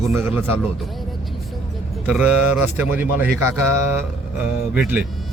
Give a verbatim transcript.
गुरुनगरला चाललो होतो तर रस्त्यामध्ये मला हे काका भेटले